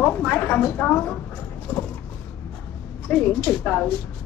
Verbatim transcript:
Bốn mấy tao mới có cái điểm từ từ.